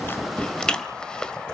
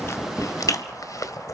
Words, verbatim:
(no speech)